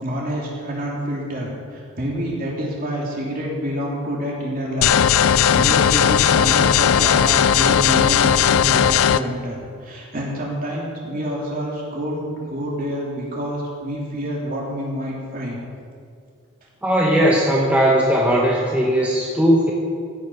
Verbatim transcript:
honest and unfiltered. Maybe that is why cigarette belong to that inner life. They give you permission to laugh, to dream, to enter. And sometimes we ourselves don't go there because we fear what we might find. Ah, yes, sometimes the hardest thing is to